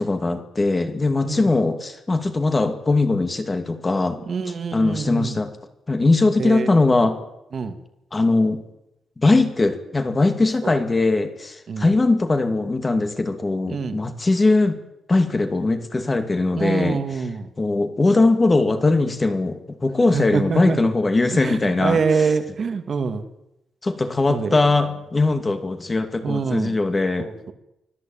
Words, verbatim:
とかがあって、で、街も、まあちょっとまだゴミゴミしてたりとか、うんうんあの、してました。印象的だったのが、うんうん。あの、バイク、やっぱバイク社会で、うん。台湾とかでも見たんですけど、こう、うん。街中バイクでこう埋め尽くされてるのうで、ん。こう、横断歩道を渡るにしても、歩行者よりもバイクの方が優先みたいな、ええうん。ちょっと変わっそうですね。た日本とはこう違ったう交通事ん。情で、そうそう。